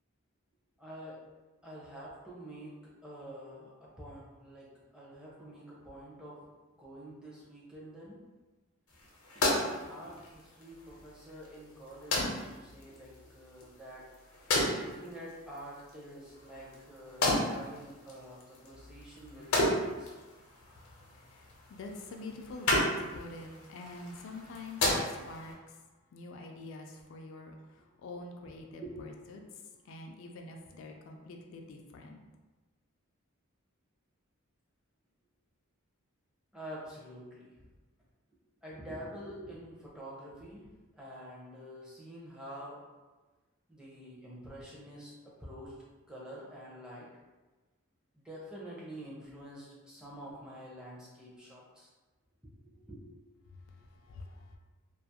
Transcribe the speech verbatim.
I I'll have to make uh, a point like I'll have to make a point of going this weekend then. My art history professor in college used to say like uh, that looking at art is like uh, having a conversation with artists. That's a beautiful way to put it, and sometimes it sparks new ideas for your own creative pursuits, and even if they're completely different. Absolutely. I dabble in photography and uh, seeing how the Impressionist approached color and light definitely influenced some of my landscape shots.